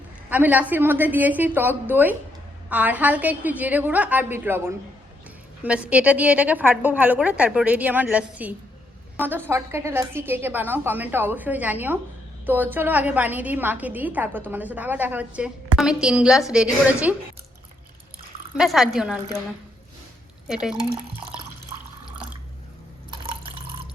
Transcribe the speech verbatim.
আমি লাসির মধ্যে দিয়েছি টক দই আর হালকা একটু জিরে গুঁড়ো আর বিট লবণ। বাস এটা দিয়ে এটাকে ফাটবো ভালো করে, তারপর রেডি আমার লাসি। আমাদের শর্টকাটে লাসি কে কে বানাও কমেন্টে অবশ্যই জানিও। তো চলো আগে বানিয়ে দিই, মাকে দিই, তারপর তোমাদের সাথে আবার দেখা হচ্ছে। আমি তিন গ্লাস রেডি করেছি। ব্যাস আর দিও না আর দিও না এটাই দিন।